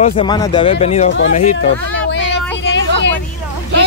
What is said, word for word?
Dos semanas de haber venido conejitos.